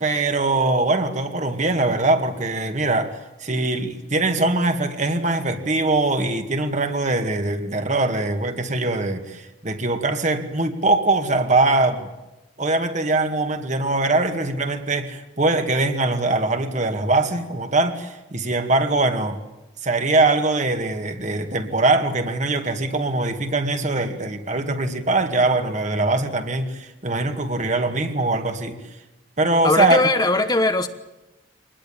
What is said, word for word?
Pero bueno, todo por un bien, la verdad, porque mira, si tienen, son más efec- es más efectivo y tiene un rango de, de- de- de error, de, pues, qué sé yo, de, de equivocarse muy poco, o sea, va, obviamente ya en algún momento ya no va a haber árbitro y simplemente puede que dejen a los, a los árbitros de las bases como tal, y sin embargo, bueno, sería algo de, de- de temporal, porque imagino yo que así como modifican eso del, del árbitro principal, ya bueno, lo de la base también, me imagino que ocurrirá lo mismo o algo así. Pero, o Habrá que sea, ver, habrá que ver. O